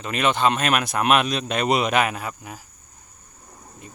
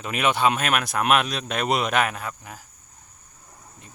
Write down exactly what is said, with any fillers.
ตรงนี้เราทำให้มันสามารถเลือกไดเวอร์ได้นะครับนะ